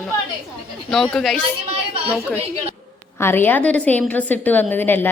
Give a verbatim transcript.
നോക്ക് ഗൈസ്, നോക്ക്. അറിയാതെ ഒരു സെയിം ഡ്രസ്സ് ഇട്ട് വന്നതിനെല്ലാം